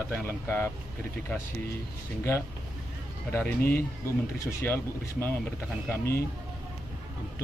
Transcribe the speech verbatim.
data yang lengkap, verifikasi, sehingga pada hari ini Bu Menteri Sosial Bu Risma memerintahkan kami untuk